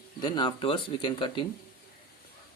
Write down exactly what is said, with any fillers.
Then afterwards we can cut in